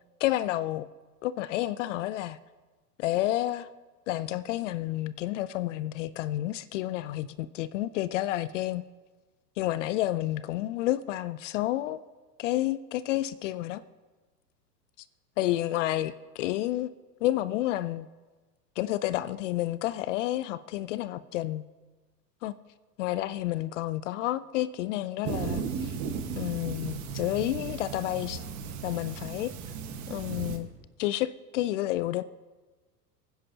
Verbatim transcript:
Cái ban đầu lúc nãy em có hỏi là để làm trong cái ngành kiểm thử phần mềm thì cần những skill nào thì chị, chị cũng chưa trả lời cho em. Nhưng mà nãy giờ mình cũng lướt qua một số cái cái cái skill rồi đó. Thì ngoài kỹ nếu mà muốn làm kiểm thử tự động thì mình có thể học thêm kỹ năng lập trình. Không. Ngoài ra thì mình còn có cái kỹ năng đó là um, xử lý database, là mình phải um, truy xuất cái dữ liệu để